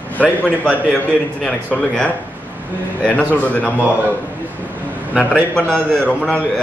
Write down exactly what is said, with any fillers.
Try பண்ணி பார்த்து எப்படி இருந்துச்சுன்னு எனக்கு சொல்லுங்கள். என்ன சொல்கிறது, நம்ம நான் ட்ரை பண்ணாது ரொம்ப நாள்